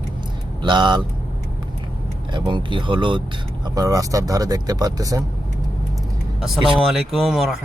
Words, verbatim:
লাল এবং কি হলুদ আপনারা রাস্তার ধারে দেখতে পাচ্ছেন। আসসালামু আলাইকুম।